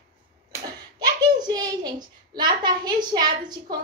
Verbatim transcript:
Que é queijo, gente. Lá tá recheado de